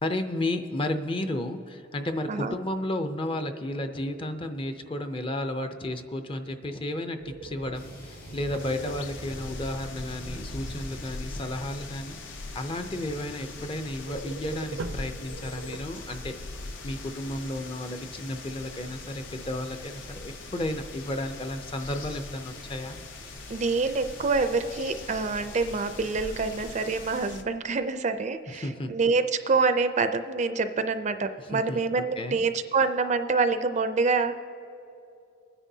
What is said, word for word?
మరి మీ మరి మీరు అంటే మరి హలో! కుటుంబంలో ఉన్న వాళ్ళకి ఇలా జీవితాంతం నేర్చుకోవడం ఎలా అలవాటు చేసుకోవచ్చు అని చెప్పేసి ఏవైనా టిప్స్ ఇవ్వడం, లేదా బయట వాళ్ళకి ఏమైనా ఉదాహరణ గాని, సూచనలు గాని, సలహాలు గాని అలాంటివి ఏవైనా ఎప్పుడైనా ఇవ్వ ఇయ్యడానికి ప్రయత్నించారా మీరు? అంటే మీ కుటుంబంలో ఉన్న వాళ్ళకి చిన్న పిల్లలకైనా సరే, పెద్దవాళ్ళకైనా సరే ఎప్పుడైనా ఇవ్వడానికి అలాంటి సందర్భాలు ఎప్పుడైనా వచ్చాయా? నేనెక్కువ ఎవరికీ ఆహ్, అంటే మా పిల్లలకైనా సరే, మా హస్బెండ్‌కైనా సరే, నేర్చుకో అనే పదం నేను చెప్పననమాట. మనమేమన్నా ఓకే. నేర్చుకో అన్నామంటే వాళ్ళింక మొండిగా